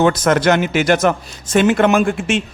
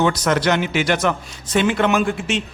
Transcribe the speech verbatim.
सर्जा आणि तेजाचा सेमी क्रमांक किती